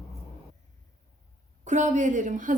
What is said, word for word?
Kurabiyelerim hazır.